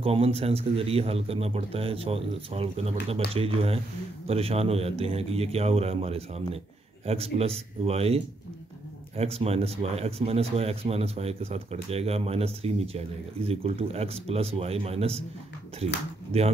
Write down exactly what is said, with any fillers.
Common sense के ज़रिए हल करना पड़ता है, सॉल्व करना पड़ता है। बच्चे जो हैं परेशान हो जाते हैं कि ये क्या हो रहा है हमारे सामने। X plus Y x minus Y x minus Y x minus Y के साथ कट जाएगा, माइनस थ्री नीचे आ जाएगा, is equal to x plus Y minus three. ध्यान